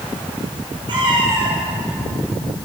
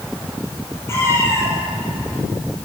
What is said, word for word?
(no speech)